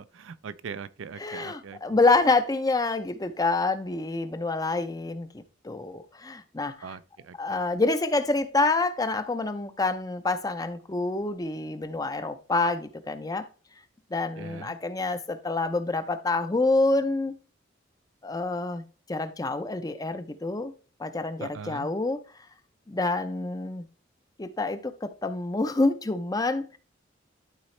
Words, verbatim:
Oke oke oke oke oke. Belahan hatinya gitu kan di benua lain gitu. Nah, Oke oke. eee, jadi singkat cerita karena aku menemukan pasanganku di benua Eropa gitu kan ya, dan Iya. akhirnya setelah beberapa tahun, eee, jarak jauh L-D-R gitu, pacaran jarak Heeh. jauh, dan kita itu ketemu cuman